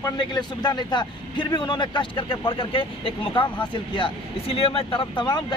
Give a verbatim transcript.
पढ़ने के लिए सुविधा नहीं था, फिर भी उन्होंने कष्ट करके पढ़ करके एक मुकाम हासिल किया। इसीलिए मैं तरफ तमाम